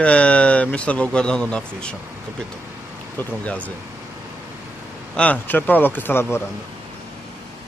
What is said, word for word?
Eh, mi stavo guardando una ficha, capito? Tutto un casino. Ah, c'è Paolo che sta lavorando.